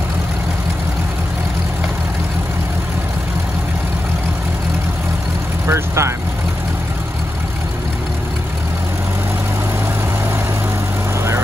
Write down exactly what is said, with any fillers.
First time.